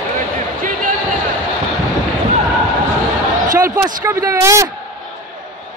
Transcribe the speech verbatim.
Çal pas çıka bir de be.